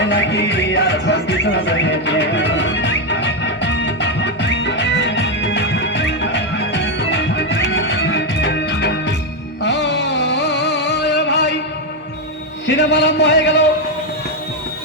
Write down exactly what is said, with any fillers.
Cinema আরম্ভ হয়ে গেল।